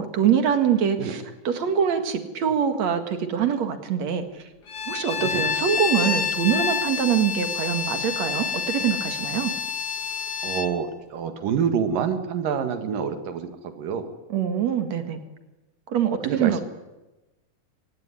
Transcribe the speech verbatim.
돈이라는 게 또 성공의 지표가 되기도 하는 것 같은데 혹시 어떠세요? 성공을 돈으로만 판단하는 게 과연 맞을까요? 어떻게 생각하시나요? 어 어 돈으로만 판단하기는 어렵다고 생각하고요. 오 네네. 그러면 어떻게 근데 말씀 생각